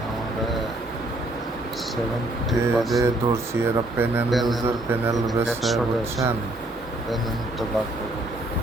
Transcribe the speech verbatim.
যে ধরছি এরা প্যানেল ইউজার প্যানেল বেছে বুঝছেন।